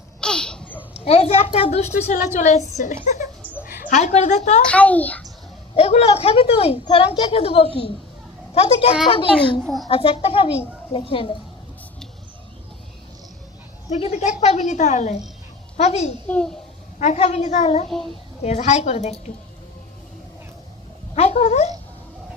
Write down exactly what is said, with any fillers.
এই যে একটা দুষ্টু ছেলে চলে এসেছে, হাই করে দে তো। এগুলো খাবি তুই? তাহলে আমি কেকে দেবো কি? তাতে কেক খাবি? আচ্ছা একটা খাবি, খেয়ে নে। তুই কিন্তু কেক পাবি নি তাহলে, খাবি আর খাবি নি তাহলে? ঠিক আছে, হাই করে দে একটু, হাই করে দে।